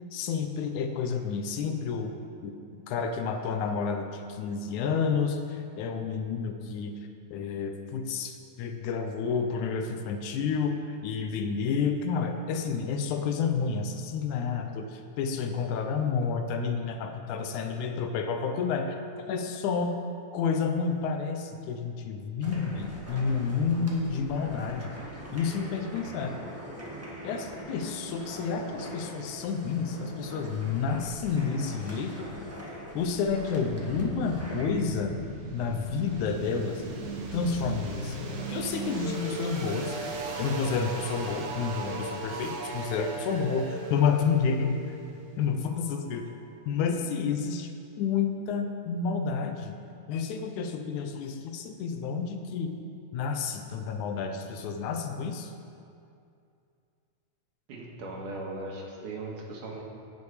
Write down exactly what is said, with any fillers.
sempre é coisa ruim. Sempre o, o cara que matou a namorada de quinze anos, é o menino que, é, putz, gravou pornografia infantil e vendeu. Cara, é assim, é só coisa ruim. Assassinato, pessoa encontrada morta, menina raptada saindo do metrô para ir pra faculdade. Cara, é só coisa ruim. Parece que a gente vive em um mundo de maldade. Isso me faz pensar. E as pessoas, será que as pessoas são ruins? As pessoas nascem desse jeito? Ou será que alguma coisa na vida delas transforma elas? Eu sei que existem pessoas boas. Eu não considero que eu sou boa, eu não sou uma pessoa perfeita, eu considero que eu sou boa, não mato ninguém, eu não faço essas coisas. Mas sim, existe muita maldade. Eu não sei qual que é a sua opinião sobre isso. O que você pensa? De onde que nasce tanta maldade? As pessoas nascem com isso? Então, Léo, eu acho que isso daí é uma discussão